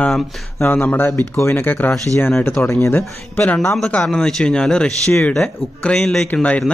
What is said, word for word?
നമ്മുടെ bit കോയിനൊക്കെ crash ചെയ്യാനായിട്ട് തുടങ്ങിയത്. ഇപ്പോൾ രണ്ടാമത്തെ കാരണം എന്ന് വെച്ച് കഴിഞ്ഞാൽ റഷ്യയുടെ ഉക്രൈനിലേക്ക് ഉണ്ടായിരുന്ന